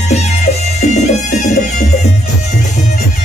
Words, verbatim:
(no speech)